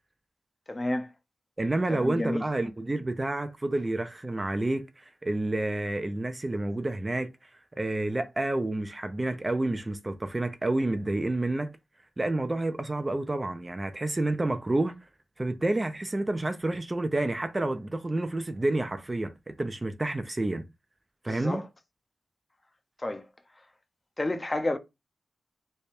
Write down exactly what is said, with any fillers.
تمام. انما لو كلام انت جميل. بقى المدير بتاعك فضل يرخم عليك، ال- الناس اللي موجودة هناك آه، لا ومش حابينك قوي، مش مستلطفينك قوي، متضايقين منك، لا الموضوع هيبقى صعب قوي طبعا. يعني هتحس ان انت مكروه، فبالتالي هتحس ان انت مش عايز تروح الشغل تاني، حتى لو بتاخد منه فلوس الدنيا، حرفيا انت مش مرتاح نفسيا. فاهمني؟ بالظبط. طيب، تالت حاجة